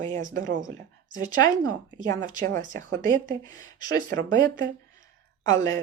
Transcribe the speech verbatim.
своє здоров'я. Звичайно, я навчилася ходити, щось робити, але